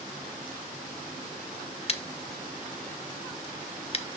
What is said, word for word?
(no speech)